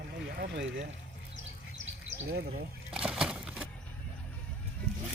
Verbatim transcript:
ಯಾವ್ದು ಇದೆ ಹೇಳಿದ್ರು